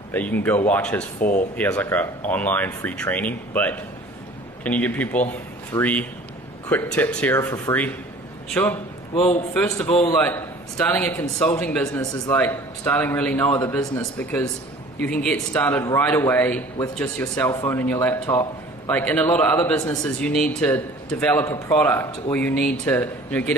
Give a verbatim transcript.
that you can go watch his full, he has like a online free training. But can you give people three quick tips here for free? Sure. Well, first of all, like starting a consulting business is like starting really no other business, because you can get started right away with just your cell phone and your laptop. Like in a lot of other businesses, you need to develop a product, or you need to, you know, get